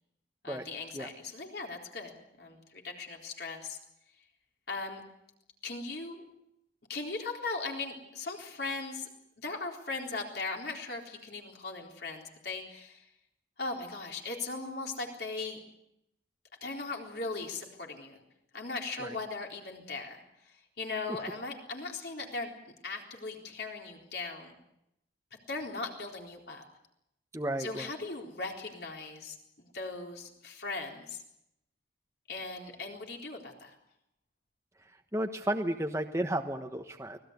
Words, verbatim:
um, Right. the Yeah. anxiety. So then, yeah, that's good. Um, the reduction of stress. Um, can you can you talk about? I mean, some friends. There are friends out there. I'm not sure if you can even call them friends, but they. Oh my gosh, it's almost like they they're not really supporting you. I'm not sure Right. why they're even there. You know, and I'm not, I'm not saying that they're actively tearing you down, but they're not building you up. Right. So Yeah. how do you recognize those friends and and what do you do about that? No, it's funny because I did have one of those friends.